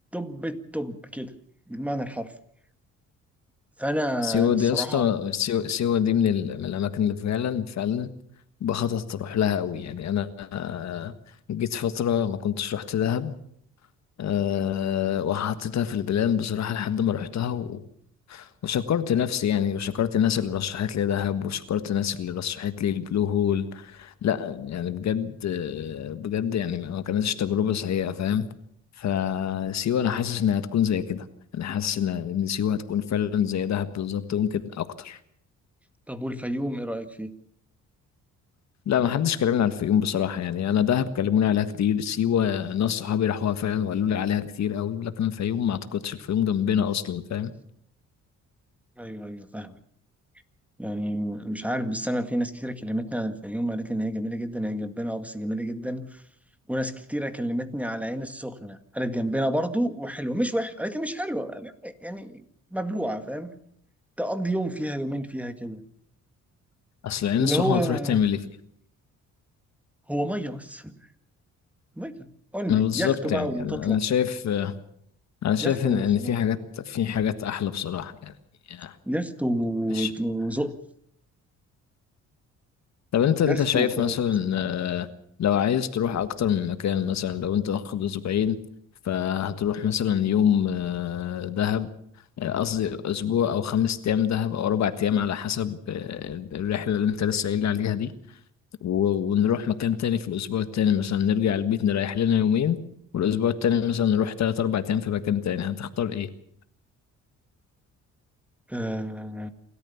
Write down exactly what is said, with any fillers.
توب التوب كده بالمعنى الحرفي. فانا سيوة دي يا الصراحه اسطى، سيوة, سيوة دي من, ال- من الأماكن اللي فعلا فعلا بخطط أروح لها أوي. يعني أنا آه، جيت فترة ما كنتش رحت دهب، أه وحطيتها في البلان بصراحة لحد ما رحتها و... وشكرت نفسي يعني، وشكرت الناس اللي رشحت لي دهب، وشكرت الناس اللي رشحت لي البلو هول. لا يعني بجد آه، بجد يعني ما كانتش تجربة سيئة، فاهم؟ فسيوة أنا حاسس إنها هتكون زي كده. أنا حاسس إن إن سيوة هتكون فعلا زي دهب بالظبط، ممكن أكتر. طب والفيوم ايه رايك فيه؟ لا، ما حدش كلمني على الفيوم بصراحة. يعني أنا دهب كلموني عليها كتير، سيوة ناس صحابي راحوها فعلا وقالوا لي عليها كتير أوي، لكن الفيوم ما أعتقدش. الفيوم جنبنا أصلا، فاهم؟ ايوه ايوه فاهم. يعني مش عارف، بس انا في ناس كتيره كلمتني عن الفيوم قالت لي ان هي جميله جدا، هي جنبنا اه بس جميله جدا. وناس كتيره كلمتني على عين السخنه قالت جنبنا برضو وحلوه، مش وحش، قالت لي مش حلوه يعني مبلوعه، فاهم؟ تقضي يوم فيها يومين فيها كده. أصل العين اللي هو السخنة تروح تعمل إيه فيها؟ هو ميه بس، ميه ما اونلي يخت بالظبط بقى يعني. أنا أنا وتطلع. شايف أنا شايف يخت إن إن في و- حاجات في حاجات أحلى بصراحة يعني. يخت و- مش وزق. طب أنت أنت يخت شايف وخلاص. مثلا آه، لو عايز تروح أكتر من مكان، مثلا لو أنت واخد أسبوعين فهتروح مثلا يوم آه، دهب، آه، قصدي أسبوع أو خمس أيام دهب أو أربع أيام على حسب آه، الرحلة اللي أنت لسه قايل لي عليها دي، و- ونروح مكان تاني في الأسبوع التاني، مثلا نرجع البيت نريح لنا يومين، والأسبوع التاني مثلا نروح تلات أربع أيام في مكان تاني، هتختار إيه؟ آه